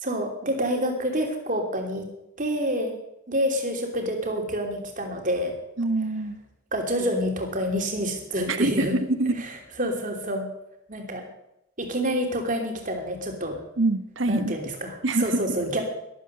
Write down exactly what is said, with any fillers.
そう。で、大学で福岡に行って、で、就職で東京に来たので、うん。が徐々に都会に進出っていう。そうそうそう。なんか、いきなり都会に来たらね、ちょっと、うん、大なん変。ていうんですか。そうそうそう、ギャッ